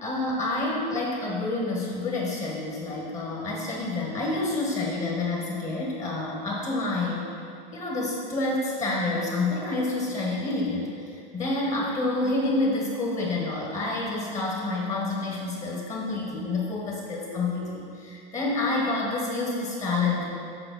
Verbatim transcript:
Uh, I'm like uh, doing a, st- good at studies. Like uh, I study well. I used to study well when I was a kid. Uh, up to my, you know, this twelfth standard or something. I used to study really good. Then after hitting with this COVID and all, I just lost my concentration skills completely, and the focus skills completely. Then I got this useless talent.